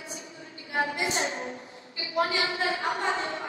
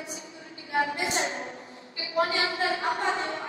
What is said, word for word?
security guard બેસાડ્યો કે કોને અંદર આવવા દેવા